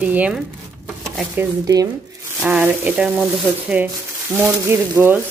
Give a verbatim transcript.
ডিম, এক কেজি ডিম, আর এটার মধ্যে হচ্ছে মুরগির গোশত।